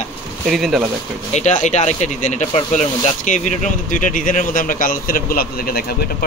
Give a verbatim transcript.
ডিজাইনটা আলাদা করে এটা এটা আরেকটা ডিজাইন, এটা পার্পলের মধ্যে। আজকে এই ভিডিওটার মধ্যে দুইটা ডিজাইনের মধ্যে আমরা কালার সেটআপগুলো আপনাদেরকে দেখাবো। এটা